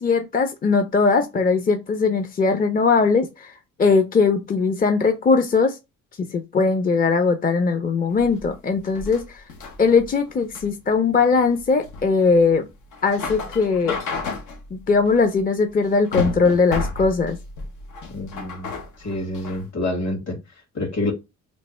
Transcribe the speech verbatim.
ciertas, no todas, pero hay ciertas energías renovables eh, que utilizan recursos que se pueden llegar a agotar en algún momento. Entonces, el hecho de que exista un balance eh, hace que, digámoslo así, no se pierda el control de las cosas. Ujú. Sí, sí, sí, totalmente. Pero es que